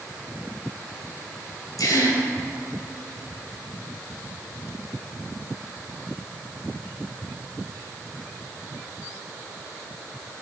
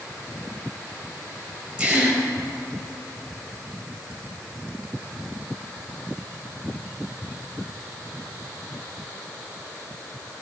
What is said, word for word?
(no speech)